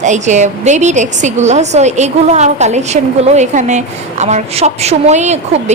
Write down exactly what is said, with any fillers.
এই যে baby ট্যাক্সিগুলো, so এগুলো আর কালেকশনগুলো এখানে আমার সব সময়ই খুব